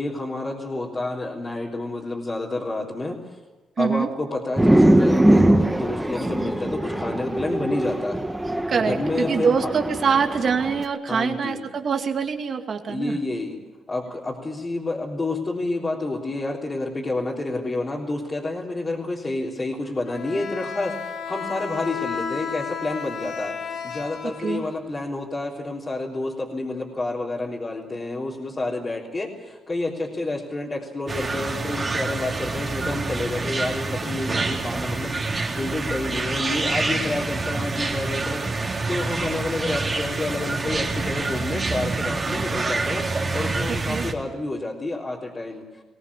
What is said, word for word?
एक हमारा जो होता है नाइट में, मतलब ज़्यादातर रात में, हुँ, अब हुँ। आपको पता है जैसे कि दोस्त लोग सब मिलते हैं तो कुछ खाने का प्लान बन ही जाता है। तो घर करेक्ट, में क्योंकि फिर दोस्तों के हाँ, साथ जाएँ और हाँ खाएँ ना, जी। ऐसा तो पॉसिबल ही नहीं हो पाता ये ना। यही अब अब किसी ब अब दोस्तों में ये बातें होती है, यार तेरे घर पे क्या बना, तेरे घर पे क्या बना? अब दोस्त कहता है यार मेरे घर में कोई सही सही कुछ बना नहीं है इतना ख़ास, हम सारे बाहर ही चल लेते हैं, एक ऐसा प्लान बन जाता है। ज़्यादातर फिर ओके। ये वाला प्लान होता है, फिर हम सारे दोस्त अपनी मतलब कार वग़ैरह निकालते हैं, उसमें सारे बैठ के कई अच्छे-अच्छे रेस्टोरेंट एक्सप्लोर करते हैं, फिर उनके बारे में बात करते हैं, इसमें तो हम चले गए थे यार, ये सच में ये खाना मतलब बिल्कुल सही नहीं है, ये आज ये ट्राई करते हैं, आज ये ट्राई करते हैं। तो हम अलग-अलग रेस्टोरेंट या अलग-अलग कोई अच्छी जगह घूमने कार से रात में निकल जाते हैं और फिर काफ़ी रात भी हो जाती है आते टाइम।